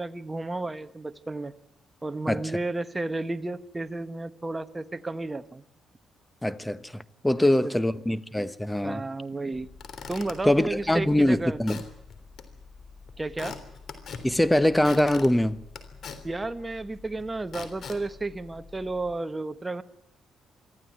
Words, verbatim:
कि घूमा हुआ है ऐसे बचपन में, और अच्छा मंदिर ऐसे रिलीजियस प्लेसेस में थोड़ा सा ऐसे कम ही जाता हूँ। अच्छा अच्छा, वो तो जैसे चलो अपनी चॉइस है, हाँ। हाँ वही। तुम तो बताओ अभी तुम्हें तक किस कहाँ टाइप की घूमे हो इससे जगह। पहले? क्या क्या। इससे पहले कहाँ कहाँ घूमे हो? यार मैं अभी तक है ना ज्यादातर ऐसे हिमाचल और उत्तराखंड